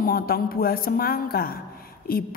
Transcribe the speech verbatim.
memotong buah semangka. Ibu